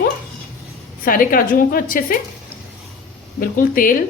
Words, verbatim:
सारे काजुओं को अच्छे से बिल्कुल तेल